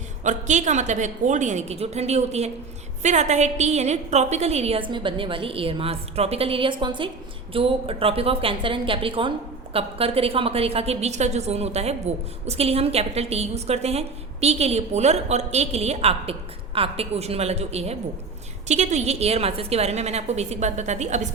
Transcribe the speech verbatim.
और के का मतलब है कोल्ड यानी कि जो ठंडी होती है। फिर आता है टी यानी ट्रॉपिकल एरियाज में बनने वाली एयर मास। ट्रॉपिकल एरियाज कौन से? जो tropic of cancer and Capricorn, कर्क रेखा मकर रेखा के बीच का जो जोन होता है वो, उसके लिए हम कैपिटल टी यूज़ करते हैं। पी के लिए पोलर और ए के लिए आर्कटिक, आर्कटिक ओशन वाला जो ए है वो। ठीक है, तो ये एयर मासेस के बारे में मैंने आपको बेसिक बात बता दी। अब